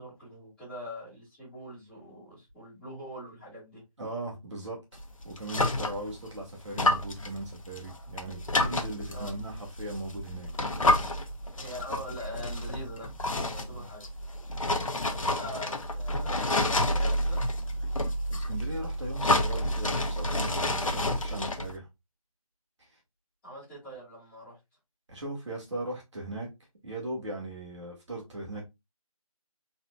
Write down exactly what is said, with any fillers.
سنوركلينج وكده، الثري بولز والبلو هول والحاجات دي. اه بالظبط. وكمان انت لو عاوز تطلع سفاري موجود كمان سفاري، يعني كل اللي تتمناه حرفيا موجود هناك. هي اه لا لذيذة ده يعتبر حاجة. اسكندرية رحت يوم صغير كده بصراحة مش عامل حاجة. عملت ايه طيب لما رحت؟ شوف يا اسطى، رحت هناك يا دوب يعني فطرت هناك